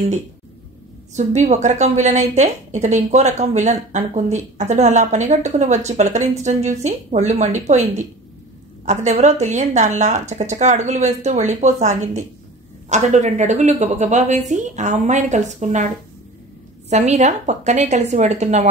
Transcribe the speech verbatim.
సుబ్బి ఒక రకం విలన్ అయితే ఇతడు ఇంకో రకం విలన్ అనుకుంది. అతడు అలా పనిగట్టుకుని వచ్చి పలకరించడం చూసి ఒళ్ళు మండిపోయింది. అతడెవరో తెలియని దానిలా చకచక అడుగులు వేస్తూ వెళ్ళిపోసాగింది. అతడు రెండడుగులు గబగబా వేసి ఆ అమ్మాయిని కలుసుకున్నాడు. సమీర పక్కనే కలిసి వెడుతున్న